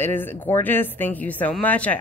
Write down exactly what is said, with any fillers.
It is gorgeous. Thank you so much. I